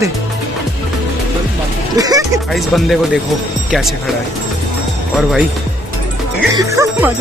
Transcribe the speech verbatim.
इस बंदे को देखो कैसे खड़ा है और भाई